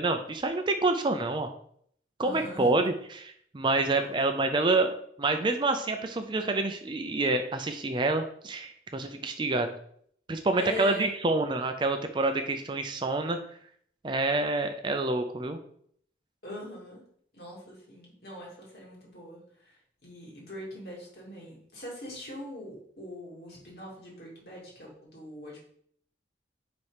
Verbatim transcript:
Não, isso aí não tem condição não, ó. Como é que pode? Mas é- ela, mas ela, mas mesmo assim a pessoa fica querendo e- é, assistir ela, que você fica instigado. Principalmente aquela de É, Sona, aquela temporada que eles estão em Sona, é, é louco, viu? aham. Nossa, sim. Não, essa série é muito boa. E, e Breaking Bad também. Você assistiu o, o spin-off de Breaking Bad, que é o do